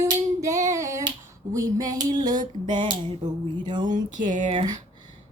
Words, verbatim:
and there. We may look bad, but we don't care.